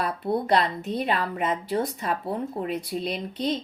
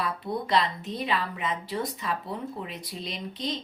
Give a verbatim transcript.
বাপু গান্ধী রামরাজ্য স্থাপন করেছিলেন কি?